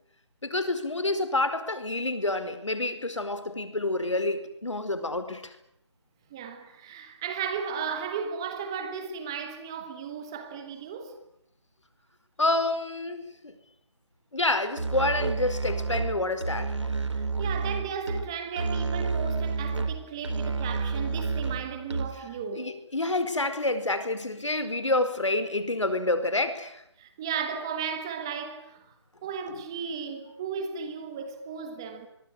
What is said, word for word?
Because the smoothie is a part of the healing journey, maybe to some of the people who really knows about it. Yeah. And have you uh, have you watched about this? Reminds me of you subtle videos. Um, yeah, just go ahead and just explain me what is that. Yeah. Then there's a trend where people post an aesthetic clip with a caption. This reminded me of you. Y- yeah, exactly, exactly. It's literally a video of rain eating a window, correct? Yeah. The comments are like, O M G, who is the you? Expose them.